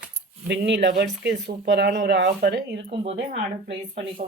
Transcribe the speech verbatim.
பின்னி லவர்ஸ்க்கு சூப்பரான ஒரு ஆஃபர் இருக்கும்போதே ஆர்டர் பிளேஸ் பண்ணிக்கோங்க.